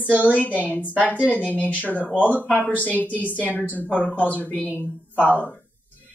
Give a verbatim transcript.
facility, they inspect it, and they make sure that all the proper safety standards and protocols are being followed.